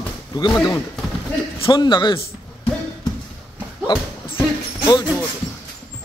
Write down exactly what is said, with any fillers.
두 개만 더. 손 나가요. 아, 어, 좋아.